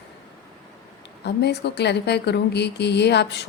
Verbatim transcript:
अब मैं इसको क्लैरिफाई करूँगी कि ये आप